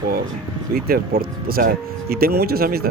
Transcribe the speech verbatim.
Twitter, por, o sea, y tengo muchas amistades.